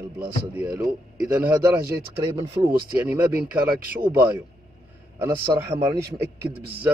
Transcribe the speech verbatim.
البلاصه ديالو. اذا هذا راه جاي تقريبا في الوسط، يعني ما بين كراكش وبايو. انا الصراحه ما رانيش مأكد بزاف